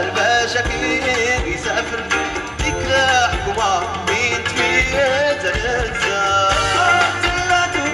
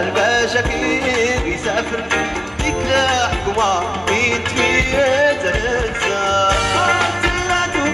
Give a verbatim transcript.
المشاكل يسافر ديك الحكومة بنت في